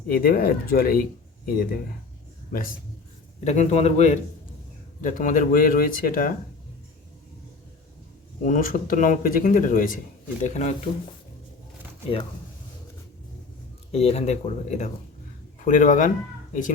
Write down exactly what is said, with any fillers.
এই দেবে, জল এই এই দিয়ে দেবে, ব্যাস। এটা কিন্তু তোমাদের বইয়ের এটা তোমাদের বইয়ে রয়েছে, এটা ঊনসত্তর নম্বর পেজে কিন্তু এটা রয়েছে। এই দেখে নাও একটু, এই দেখো, এই এখান থেকে করবে, এই দেখো ফুলের বাগান, এই